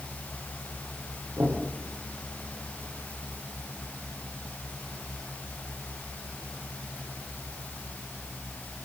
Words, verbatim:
(no speech)